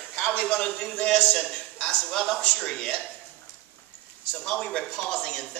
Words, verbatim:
How are we going to do this? And I said, well, I'm not sure yet. So while we were pausing and